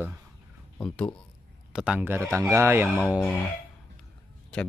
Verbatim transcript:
untuk tetangga-tetangga yang mau cabai